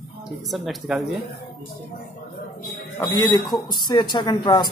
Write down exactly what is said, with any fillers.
ठीक है sir, next दिखा दीजिए। अब ये देखो उससे अच्छा कंट्रास्ट